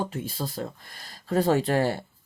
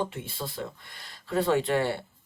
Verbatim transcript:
것도 있었어요. 그래서 이제